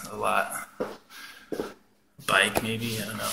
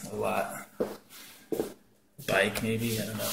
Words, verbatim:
a lot. Bike maybe, I don't know.